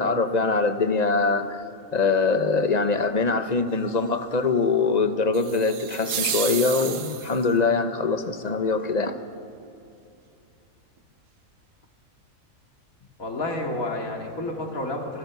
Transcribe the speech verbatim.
نتعرف يعني على الدنيا. آه، يعني بقينا عارفين النظام اكتر والدرجات بدأت تتحسن شوية، والحمد لله يعني خلصنا الثانوية وكده يعني. والله هو يعني كل فترة ولها فترة